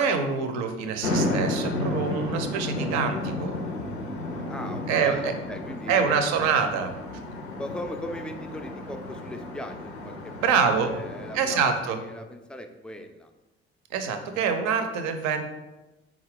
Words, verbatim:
è un urlo fine a se stesso, è proprio una specie di cantico. Ah, okay. È è okay, quindi è una sonata. come come i venditori di cocco sulle spiagge in qualche modo, Bravo, ehm, la parola che mi esatto. viene da pensare è quella. Esatto, che è un'arte del ven